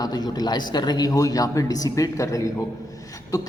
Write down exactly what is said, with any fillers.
या तो यूटिलाइज कर रही हो या फिर डिसिपेट कर रही हो। तो